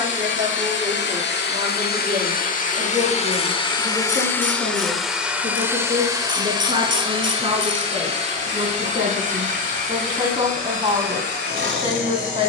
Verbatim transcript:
mereka tuh itu ngambil dia, dia dia, dia ceknya sendiri. Kita itu the part in solid state, not the gravity. So because of a harvest, then